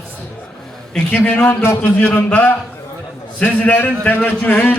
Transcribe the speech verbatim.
iki bin on dokuz yılında sizlerin teveccühüyle